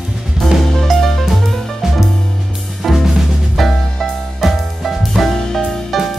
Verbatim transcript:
(no speech)